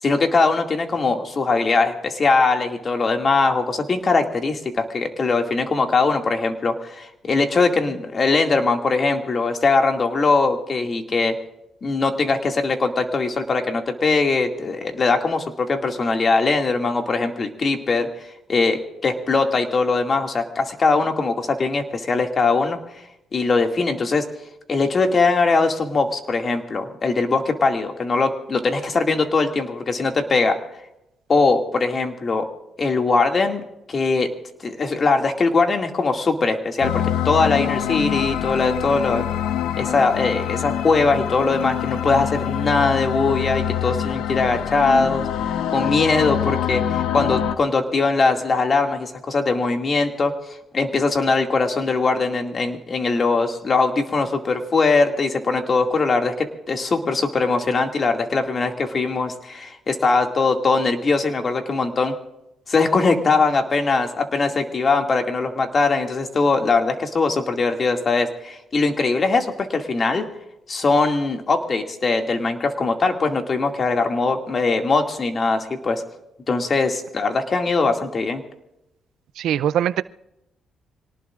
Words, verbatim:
sino que cada uno tiene como sus habilidades especiales y todo lo demás, o cosas bien características que, que lo definen como a cada uno. Por ejemplo, el hecho de que el Enderman, por ejemplo, esté agarrando bloques y que no tengas que hacerle contacto visual para que no te pegue, te- le da como su propia personalidad al Enderman, o por ejemplo el Creeper, eh, que explota y todo lo demás, o sea, hace cada uno como cosas bien especiales cada uno y lo define. Entonces, el hecho de que hayan agregado estos mobs, por ejemplo, el del bosque pálido, que no lo, lo tenés que estar viendo todo el tiempo porque si no te pega, o, por ejemplo, el Warden, que t- es- la verdad es que el Warden es como súper especial, porque toda la Inner City, toda la, todo lo- esa, eh, esas cuevas y todo lo demás, que no puedes hacer nada de bulla y que todos tienen que ir agachados, con miedo, porque cuando, cuando activan las, las alarmas y esas cosas de movimiento, empieza a sonar el corazón del Warden en, en, en los, los audífonos súper fuerte y se pone todo oscuro. La verdad es que es súper, súper emocionante y la verdad es que la primera vez que fuimos estaba todo, todo nervioso y me acuerdo que un montón se desconectaban apenas, apenas se activaban para que no los mataran. Entonces estuvo, la verdad es que estuvo súper divertido esta vez. Y lo increíble es eso, pues que al final son updates de- del Minecraft como tal, pues no tuvimos que agregar mod- eh, mods ni nada así, pues. Entonces, la verdad es que han ido bastante bien. Sí, justamente